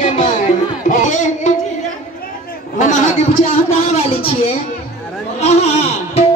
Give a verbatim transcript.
हम अहाँ के पूछे अहाँ कहाँ वाली छिए?